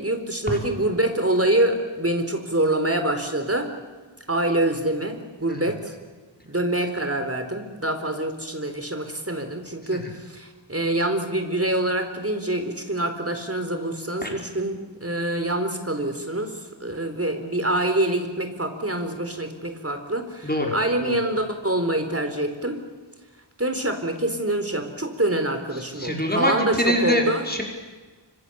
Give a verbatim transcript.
Yurt dışındaki gurbet olayı beni çok zorlamaya başladı. Aile özlemi, gurbet. Dönmeye karar verdim. Daha fazla yurt dışında yaşamak istemedim. Çünkü e, yalnız bir birey olarak gidince üç gün arkadaşlarınızla buluşsanız üç gün e, yalnız kalıyorsunuz. E, ve bir aileyle gitmek farklı, yalnız başına gitmek farklı. Doğru. Ailemin yanında olmayı tercih ettim. Dönüş yapmaya, kesin dönüş yaptım. Çok dönen arkadaşım oldu. Siz o zaman gittiğinizde